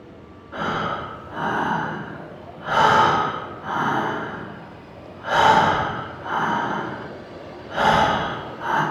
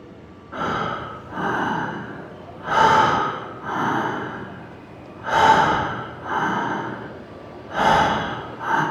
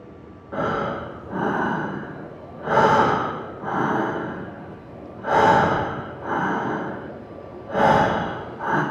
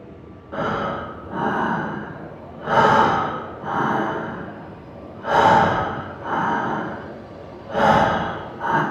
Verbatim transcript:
(no speech)